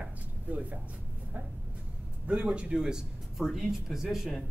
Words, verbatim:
fast, really fast. Okay? Really what you do is for each position,